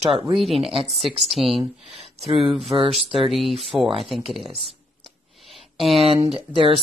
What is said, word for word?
start reading at sixteen through verse thirty-four, I think it is. And there's